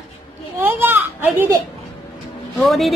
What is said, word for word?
Ai đi đi. Ô đi đi.